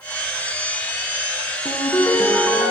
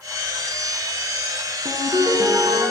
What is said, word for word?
Thank you.